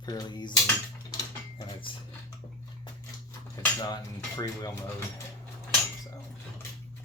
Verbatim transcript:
fairly easily, and it's it's not in freewheel mode.